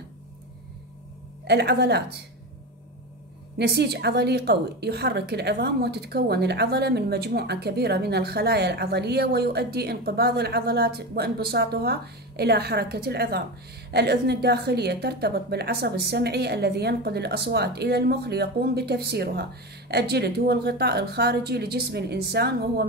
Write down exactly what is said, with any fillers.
العضلات، نسيج عضلي قوي يحرك العظام وتتكون العضلة من مجموعة كبيرة من الخلايا العضلية ويؤدي انقباض العضلات وانبساطها إلى حركة العظام. الأذن الداخلية ترتبط بالعصب السمعي الذي ينقل الأصوات إلى المخ ليقوم بتفسيرها. الجلد هو الغطاء الخارجي لجسم الإنسان وهو